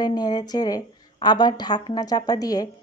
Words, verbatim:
নেড়ে চেড়ে আবার ঢাকনা চাপা দিয়ে